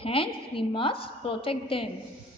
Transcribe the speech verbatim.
Hence, we must protect them.